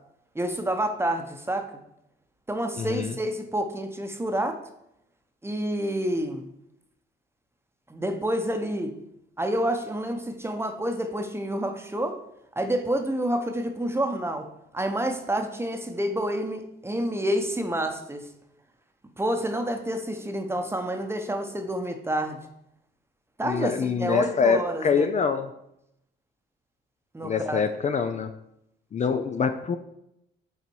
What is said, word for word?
Eu estudava à tarde, saca? Então, umas uhum. seis, seis e pouquinho tinha um churato. E depois ali... Aí eu acho, eu não lembro se tinha alguma coisa, depois tinha o Yu Hakusho Show. Aí depois do Yu Hakusho Show tinha tipo um jornal. Aí mais tarde tinha esse Double M Ace Masters. Pô, você não deve ter assistido então, sua mãe não deixava você dormir tarde. Tarde assim, é oito horas. Nessa época aí não. No Nessa caso. época não, não. Não, mas por...